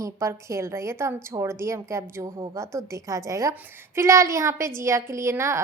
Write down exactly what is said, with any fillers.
यहीं पर खेल रही है, तो हम छोड़ दिए, हम क्या अब जो होगा तो देखा जाएगा। फिलहाल यहाँ पे जिया के लिए ना